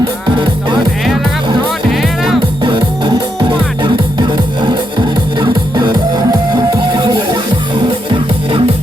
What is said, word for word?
นอนแอร์แล้วครับนอนแอร์แล้ว